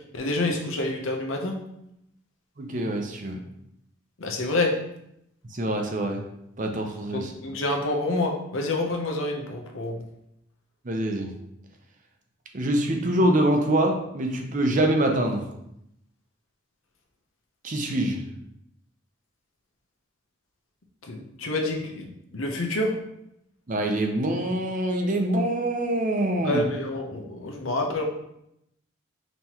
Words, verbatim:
Il y a des gens, ils se couchent à huit heures du matin. Ok, ouais, si tu veux. Bah, c'est vrai. C'est vrai, c'est vrai. Pas de temps Donc, donc j'ai un point pour moi. Vas-y, repose-moi en une pour, pour... Vas-y, vas-y. Je suis toujours devant toi, mais tu peux jamais m'atteindre. Qui suis-je? Tu m'as dit le futur? Bah, il est bon, il est bon. Ouais, mais on- on- je me rappelle.